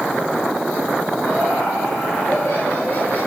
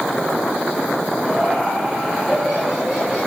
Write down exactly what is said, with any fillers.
(no speech)